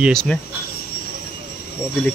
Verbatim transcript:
ये इसमें वो भी